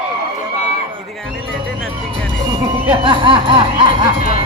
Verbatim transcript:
ఇది కానీ నథింగ్ కానీ